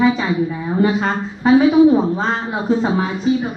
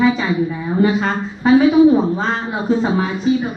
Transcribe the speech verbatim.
ค่าใช้จ่ายอยู่แล้วนะคะท่านไม่ต้องห่วงว่าเราคือสัมมาอาชีพ